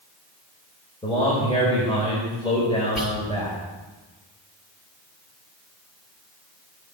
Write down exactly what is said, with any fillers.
The long hair behind flowed down on her back.